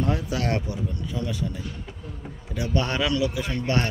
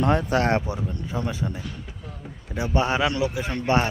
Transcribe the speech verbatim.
হয় তা পড়বেন, সমস্যা নেই। এটা বাহারান লোকেশন বাহারান।